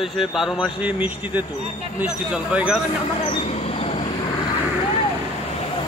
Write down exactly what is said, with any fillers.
সে বারো মাসি মিষ্টি তেঁতুল, মিষ্টি জলপাই গাছ।